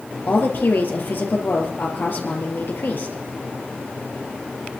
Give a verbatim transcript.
all the periods of physical growth are correspondingly decreased.